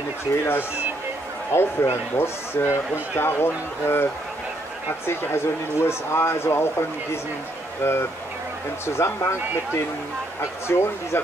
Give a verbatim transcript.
Zählers aufhören muss. Und darum hat sich also in den U S A, also auch in diesem, im Zusammenhang mit den Aktionen dieser